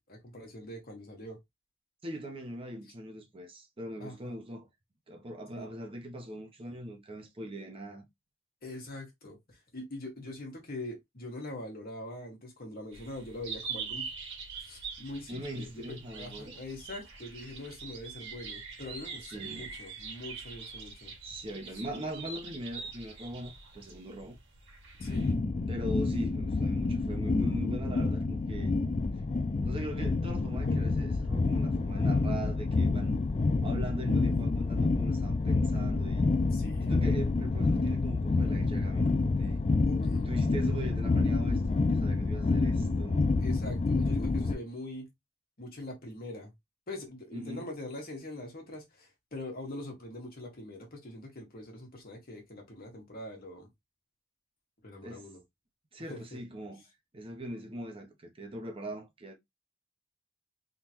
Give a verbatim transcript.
a comparación de cuando salió. Sí, yo también, yo me la vi muchos años después, pero me gustó, me Ajá, gustó. A, por- a- a sí, pesar de que pasó muchos años, nunca me spoileé nada. exacto. Y, y yo, yo siento que yo no la valoraba antes cuando la mencionaban, yo la veía como algo muy Muy simple. Yo mainstream, no- a lo ajá, mejor. exacto, yo dije, no, esto no debe ser bueno, pero a mí me gustó Sí, mucho, mucho, mucho, mucho. sí, ahorita. Más, más, más la primera, el primer robo, el segundo robo. Sí, Pero sí, me gustó mucho, fue muy, muy, muy buena, la verdad, como que, no sé, creo que toda la forma de crear ese, ese rol, como la forma de narrar, de que van hablando y al mismo tiempo van contando cómo lo estaban pensando y sí. siento que el, el profesor tiene como un poco de la Yagami, ¿no? De, tú hiciste eso, pero yo tenía planeado esto, porque sabía que tú ibas a hacer esto. Exacto, yo siento que eso se ve muy mucho en la primera. Pues de- intentan Ujú. mantener la esencia en las otras, pero a uno lo sorprende mucho la primera. Pues yo siento que el profesor es un personaje que, que en la primera temporada lo, lo enamora a uno. Es cierto, sí, como eso que uno dice como exacto, que tiene todo preparado, que